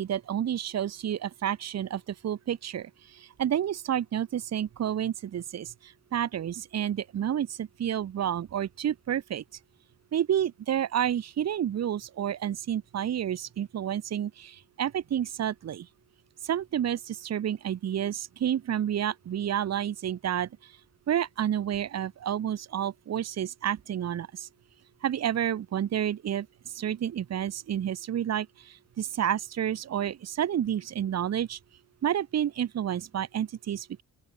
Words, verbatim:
that only shows you a fraction of the full picture. And then you start noticing coincidences, patterns, and moments that feel wrong or too perfect. Maybe there are hidden rules or unseen players influencing everything subtly. Some of the most disturbing ideas came from rea- realizing that we're unaware of almost all forces acting on us. Have you ever wondered if certain events in history, like disasters or sudden leaps in knowledge, might have been influenced by entities we